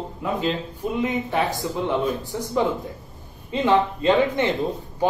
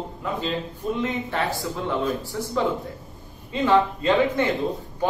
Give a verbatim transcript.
ನಮಗೆ fully taxable allowances ಬರುತ್ತೆ. ಇನ್ನು ಎರಡನೇದು